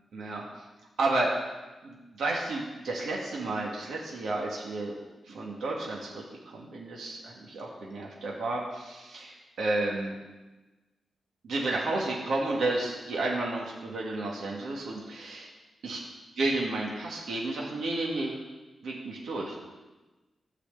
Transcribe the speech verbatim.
Ja. Aber weißt du, das letzte Mal das letzte Jahr, als wir von Deutschland zurückgekommen bin, das hat mich auch genervt. Da war ähm sind wir nach Hause gekommen und da ist die Einwanderungsbehörde in Los Angeles und ich will denen meinen Pass geben, sagen: „Ne, ne, ne, winkt mich durch.“